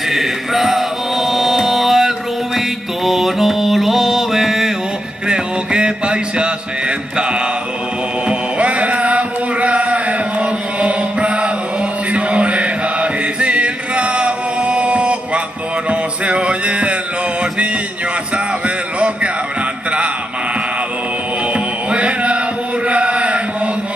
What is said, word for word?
Bravo, al Rubito no lo veo, creo que Pai se ha sentado. Buena burra hemos comprado, si no dejáis sin rabo. Cuando no se oyen los niños a saber lo que habrán tramado.